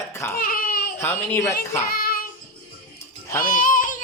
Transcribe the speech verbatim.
Red car. How many red car? How many?